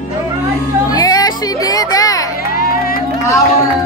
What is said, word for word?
Yeah, she did that.